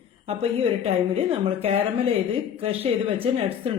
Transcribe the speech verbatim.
അപ്പോൾ ഈ ഒരു ടൈമിൽ നമ്മൾ കാരമൽ ചെയ്ത് ക്രഷ് ചെയ്ത് വെച്ച നട്ട്സ്